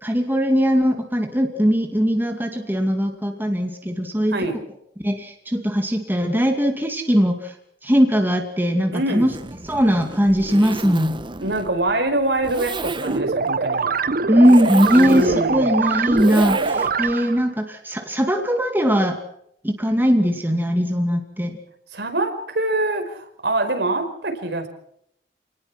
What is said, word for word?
カリフォルニアのわかんない、う海、海側かちょっと山側かわかんないんですけど、そういうはい。とこでちょっと走ったら、だいぶ景色も変化があって、なんか楽しそうな感じしますもん。なんかワイルドワイルドウェストって感じですよ、本当に。うん、ね、すごいな、いいな。えー、なんかさ、砂漠までは行かないんですよね、アリゾナって。砂漠、あ、でもあった気が